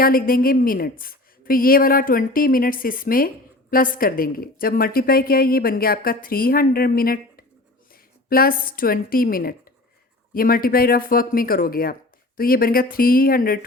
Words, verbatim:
क्या लिख देंगे, मिनट्स। फिर ये वाला ट्वेंटी मिनट्स इसमें प्लस कर देंगे। जब मल्टीप्लाई किया ये बन गया आपका three hundred minute plus twenty minute. ये मल्टीप्लाई रफ वर्क में करोगे आप तो ये बन गया थ्री हंड्रेड